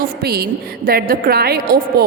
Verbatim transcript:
of pain that the cry of